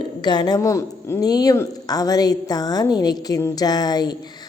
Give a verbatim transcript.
கணமும் நீயும் அவரைத்தான் நினைக்கின்றாய்.